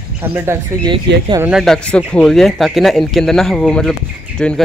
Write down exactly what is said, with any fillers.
हमने डक्स से ये किया कि हमने ना डक्स को खोल दिया ताकि ना इनके अंदर ना वो मतलब जो इनका